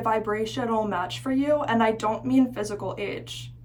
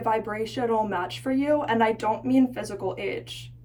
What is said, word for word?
vibrational match for you, and I don't mean physical age.